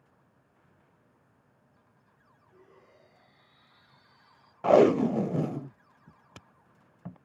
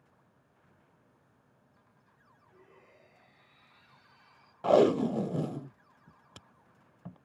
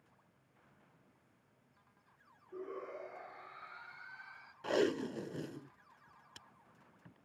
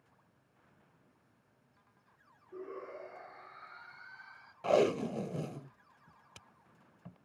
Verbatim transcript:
(no speech)